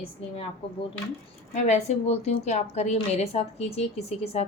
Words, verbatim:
इसलिए मैं आपको बोल रही हूँ। मैं वैसे बोलती हूँ कि आप करिए, मेरे साथ कीजिए, किसी के साथ